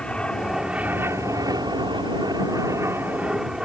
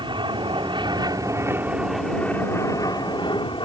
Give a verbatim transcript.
(no speech)